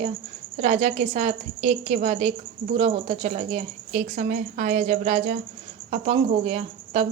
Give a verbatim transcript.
राजा के साथ एक के बाद एक बुरा होता चला गया। एक समय आया जब राजा अपंग हो गया। तब